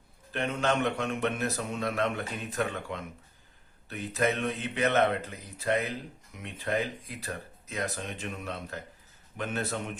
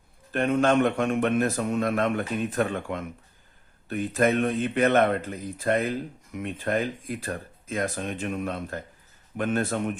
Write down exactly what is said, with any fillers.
તો એનું નામ લખવાનું, બંને સમૂહના નામ લખીને ઇથર લખવાનું. તો ઇથાઇલનો ઈ પહેલા આવે એટલે ઇથાઇલ, મિથાઇલ, ઇથર એ આ સંયોજનનું નામ થાય. બંને સમૂહ